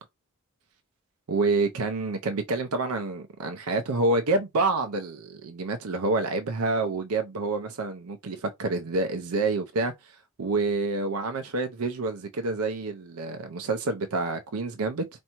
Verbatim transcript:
وكان كان بيتكلم طبعا عن عن حياته. هو جاب بعض الجيمات اللي هو لعبها، وجاب هو مثلا ممكن يفكر ازاي ازاي وبتاع، و... وعمل شوية فيجوالز كده زي المسلسل بتاع كوينز جامبت.